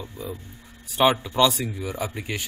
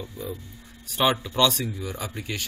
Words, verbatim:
uh, start processing your application.